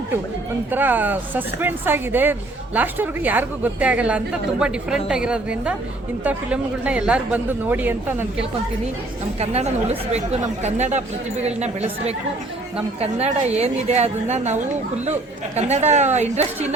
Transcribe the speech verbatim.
ಒಂಥರ ಸಸ್ಪೆನ್ಸ್ ಆಗಿದೆ, ಲಾಸ್ಟ್ವರೆಗೂ ಯಾರಿಗೂ ಗೊತ್ತೇ ಆಗಲ್ಲ ಅಂತ ತುಂಬ ಡಿಫ್ರೆಂಟ್ ಆಗಿರೋದ್ರಿಂದ ಇಂಥ ಫಿಲಮ್ಗಳನ್ನ ಎಲ್ಲರೂ ಬಂದು ನೋಡಿ ಅಂತ ನಾನು ಕೇಳ್ಕೊತೀನಿ. ನಮ್ಮ ಕನ್ನಡನ ಉಳಿಸ್ಬೇಕು, ನಮ್ಮ ಕನ್ನಡ ಪ್ರತಿಭೆಗಳನ್ನ ಬೆಳೆಸಬೇಕು, ನಮ್ಮ ಕನ್ನಡ ಏನಿದೆ ಅದನ್ನು ನಾವು ಫುಲ್ಲು ಕನ್ನಡ ಇಂಡಸ್ಟ್ರಿನ